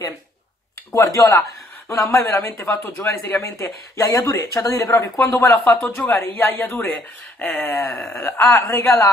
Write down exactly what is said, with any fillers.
E Guardiola non ha mai veramente fatto giocare seriamente Yaya Touré. C'è da dire però che quando poi l'ha fatto giocare Yaya Touré eh, ha regalato